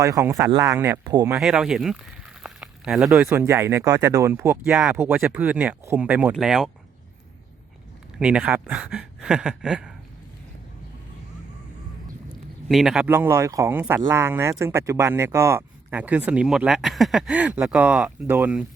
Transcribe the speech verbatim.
รอยของสันรางเนี่ยโผล่มาให้เราเห็นแล้วโดยส่วนใหญ่เนี่ยก็จะโดนพวกหญ้าพวกวัชพืชเนี่ยคุมไปหมดแล้วนี่นะครับ นี่นะครับร่องรอยของสันรางนะซึ่งปัจจุบันเนี่ยก็ขึ้นสนิมหมดแล้ว แล้วก็โดน